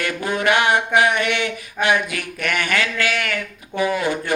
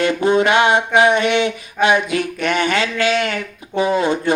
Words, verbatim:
बुरा कहे अजी कहने को जो